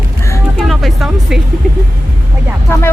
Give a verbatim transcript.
พี่น้องไปซ่อมสิประหยัดทำไม